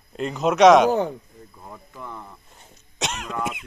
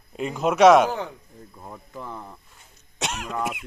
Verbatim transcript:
এই ঘর কার? ঘর তো আমরা